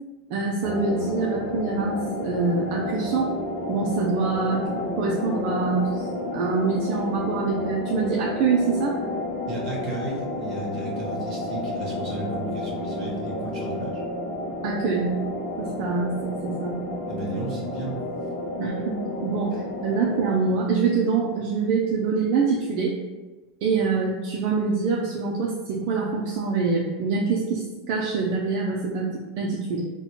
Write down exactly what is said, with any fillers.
Heu, ça veut dire premier ins heu, impulsion. Bon, ça doit correspondre à à un métier en rapport avec, heu, tu m'as dit accueil, c'est ça? Il y a accueil, il y a directeur artistique, responsable communication visuelle et coach en images. Accueil, ça sera c'est c'est ça. Eh ben, dis donc, c'est bien. Bon, là, c'est à moi. Je vais te don je vais te donner l'intitulé et heu, tu vas me dire, selon toi, c'est quoi la fonction réelle ou bien qu'est-ce qui se cache derrière cet inti intitulé?